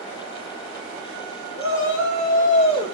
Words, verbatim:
(no speech)